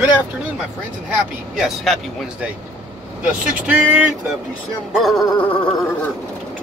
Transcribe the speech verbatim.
Good afternoon, my friends, and happy, yes, happy Wednesday, the sixteenth of December.